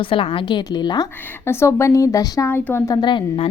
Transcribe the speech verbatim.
ಸಲ ಆಗೇ ಇರಲಿಲ್ಲ. ಸೊ ಬನ್ನಿ ದರ್ಶನ ಆಯಿತು ಅಂತಂದರೆ ನನ್ನ